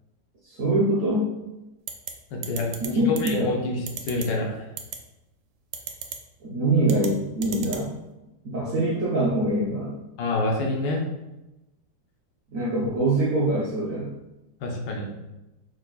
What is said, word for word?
そういうこと？だって生き残りに持ってきてみたいな。何がいいんだ？バセリンとかの方がいいのかな。ああ、ワセリンね。なんか防水効果ありそうじゃん。確かに。